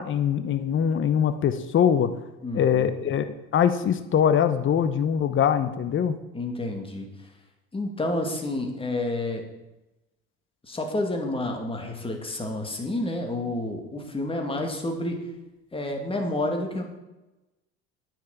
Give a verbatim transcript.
em, em, um, em uma pessoa hum. é, é, a história, as dores de um lugar, entendeu? Entendi. Então, assim, é, só fazendo uma, uma reflexão assim, né? O, o filme é mais sobre é, memória do que